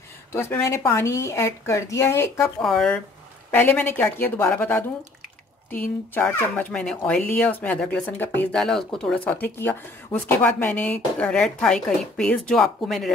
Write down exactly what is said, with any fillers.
तो इसमें मैंने पानी ऐड कर दिया है एक कप। और पहले मैंने क्या किया दोबारा बता दूं, तीन चार चम्मच मैंने ऑयल लिया, उसमें अदरक लहसुन का पेस्ट डाला, उसको थोड़ा सौते किया। उसके बाद मैंने रेड थाई करी पेस्ट, जो आपको मैंने